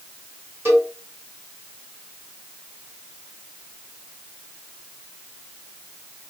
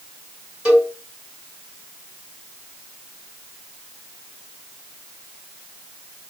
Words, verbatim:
(no speech)